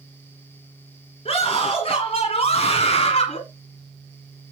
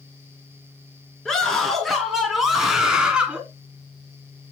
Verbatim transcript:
Oh, God!